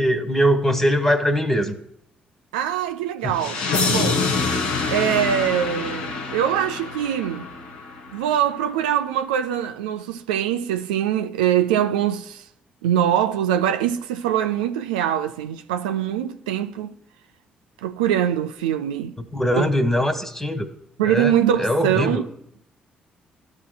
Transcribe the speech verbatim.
meu conselho vai para mim mesmo. Ai, que legal. Bom, é, eu acho que vou procurar alguma coisa no suspense, assim, é, tem alguns novos. Agora, isso que você falou é muito real, assim, a gente passa muito tempo procurando um filme, Procurando e não assistindo. porque tem muita É, é opção. horrível.